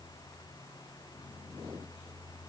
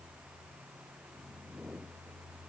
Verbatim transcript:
(no speech)